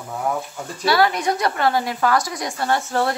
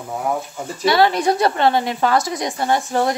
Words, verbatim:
నిజం చెప్పరా నేను ఫాస్ట్ గా చేస్తానా స్లోగా